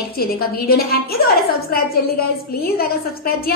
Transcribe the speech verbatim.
Like ചെയ്തേക്കാം വീഡിയോനെ. And ഇതുവരെ subscribe ചെയ്യില്ല ഗൈസ്, പ്ലീസ് വേഗം സബ്സ്ക്രൈബ് ചെയ്യാം.